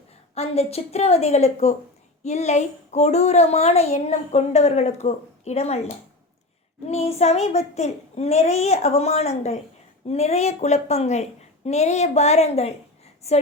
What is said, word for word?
அந்த சித்திரவதைகளுக்கோ இல்லை கொடூரமான எண்ணம் கொண்டவர்களுக்கோ இடமல்ல. நீ சமீபத்தில் நிறைய அவமானங்கள், நிறைய குழப்பங்கள், நிறைய பாரங்கள்